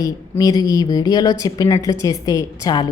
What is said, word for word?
మీరు ఈ వీడియోలో చెప్పినట్లు చేస్తే చాలు.